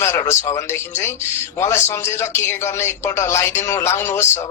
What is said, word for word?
बिमारहरू छ भनेदेखि चाहिँ उहाँलाई सम्झेर के के गर्ने एकपल्ट लगाइदिनु लाउनुहोस्।